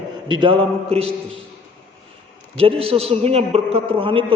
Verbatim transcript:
di dalam Kristus. Jadi sesungguhnya berkat rohani